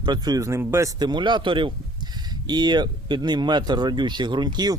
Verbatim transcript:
Працюю з ним без стимуляторів. І під ним метр родючих ґрунтів.